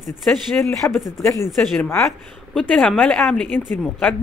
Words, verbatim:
تسجل، حبت قالت لي تسجل معاك، قلت لها ما لا اعملي انت المقدمه